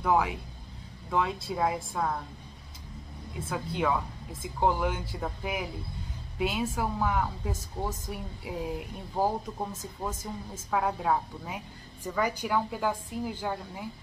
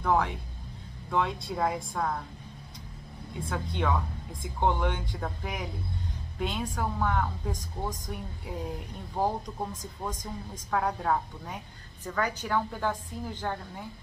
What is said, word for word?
Dói. Dói tirar essa, isso aqui, ó, esse colante da pele. Pensa uma, um pescoço em, é, envolto como se fosse um esparadrapo, né? Você vai tirar um pedacinho já, né?